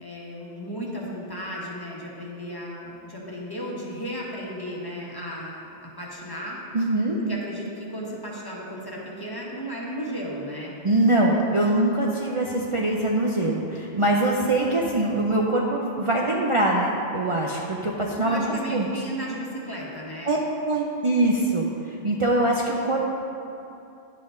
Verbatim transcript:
eh, muita vontade, né, de aprender a de aprender ou de reaprender, né, a a patinar, porque Uhum. acredito que quando você patinava quando você era pequena não era no gelo, né? Não, eu nunca tive essa experiência no gelo, mas eu sei que, assim, o meu corpo vai lembrar, né, eu acho, porque eu Eu patinava acho que é meio que bastante. andar de bicicleta, né? É, isso. Então eu acho que o corpo